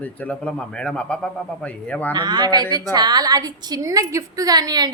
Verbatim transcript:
ఇచ్చే లోపల మా మేడం అపాపాపాపా ఏం ఆనందం. నాకైతే చాలా అది చిన్న గిఫ్ట్ కానివ్వండి